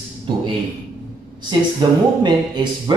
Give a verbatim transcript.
to A. Since the movement is